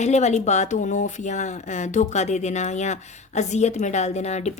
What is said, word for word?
पहले वाली बात ऑन ऑफ या धोखा दे देना या अजियत में डाल देना,